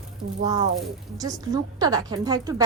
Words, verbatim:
wow, just লুকটা দেখেন ভাই, একটু